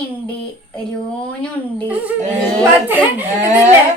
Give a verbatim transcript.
ഉണ്ട്, രോനുണ്ട്.